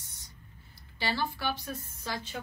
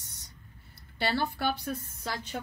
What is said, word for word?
Ten of Cups is such a